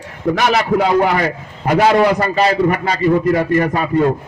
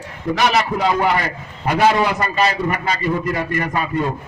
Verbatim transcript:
तो नाला खुला हुआ है, हजारों आशंकाएं दुर्घटना की होती रहती है साथियों।